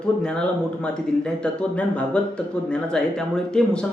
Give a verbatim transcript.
तत्वज्ञानाला मूठ माती दिली नाही. तत्वज्ञान भागवत तत्वज्ञानाचं आहे, त्यामुळे ते मुसलमान